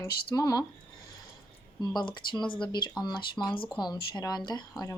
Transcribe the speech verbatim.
demiştim ama balıkçımızla bir anlaşmazlık olmuş herhalde aramızda.